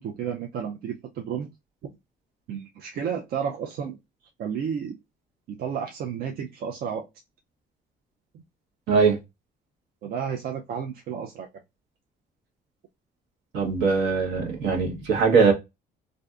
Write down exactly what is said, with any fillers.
وكده، ان انت لما تيجي تحط برومبت المشكله تعرف اصلا تخليه يطلع احسن ناتج في اسرع وقت، ايوه. فده هيساعدك في حل المشكله اسرع كمان. طب آه، يعني في حاجة